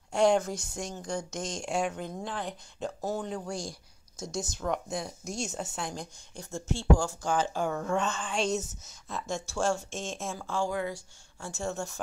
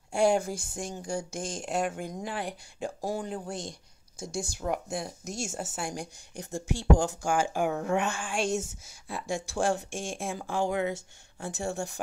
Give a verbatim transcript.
every single day, every night. The only way to disrupt the these assignments, if the people of God arise at the twelve a m hours until the